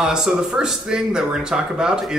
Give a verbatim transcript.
Uh, so the first thing that we're going to talk about is